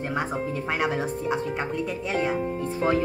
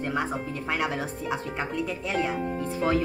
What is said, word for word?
The mass of v, the final velocity as we calculated earlier, is four